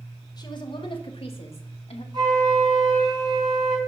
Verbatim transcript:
She was a woman of caprices, and her